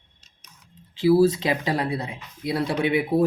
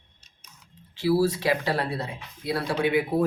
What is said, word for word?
Qs capital ಅಂದಿದ್ದಾರೆ. ಏನಂತ ಬರೀಬೇಕು?